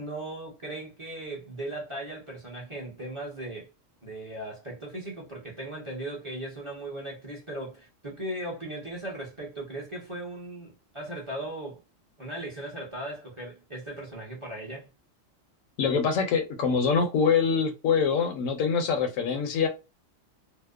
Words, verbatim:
no creen que dé la talla al personaje en temas de, de aspecto físico, porque tengo entendido que ella es una muy buena actriz, pero ¿tú qué opinión tienes al respecto? ¿Crees que fue un acertado, una elección acertada de escoger este personaje para ella? Lo que pasa es que como yo no jugué el juego, no tengo esa referencia